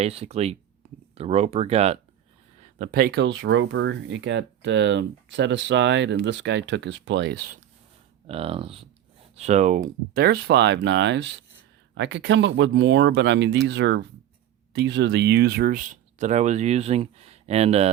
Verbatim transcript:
Basically, the roper got, the Pecos roper, it got uh, set aside, and this guy took his place. Uh, so, there's five knives. I could come up with more, but I mean, these are, these are the users that I was using. And, uh,